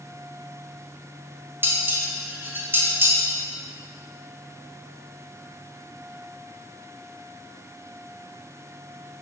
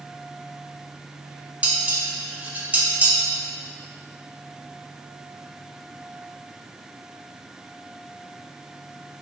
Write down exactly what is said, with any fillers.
(no speech)